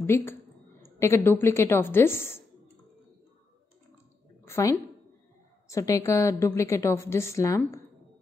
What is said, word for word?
big. Take a duplicate of this. Fine. So take a duplicate of this lamp.